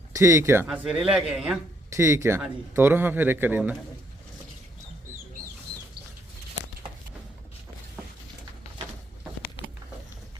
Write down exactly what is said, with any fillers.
ਠੀਕ ਆ ਹਾਂ ਸਵੇਰੇ ਲੈ ਕੇ ਆਏ ਆ ਠੀਕ ਆ ਹਾਂਜੀ ਤੋਰੋ ਹਾਂ ਫਿਰ ਇੱਕ ਦਿਨ